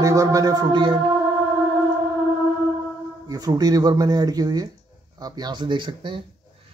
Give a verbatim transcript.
River मैंने Frooti add, ये Frooti river मैंने ऐड की हुई है, आप यहाँ से देख सकते हैं।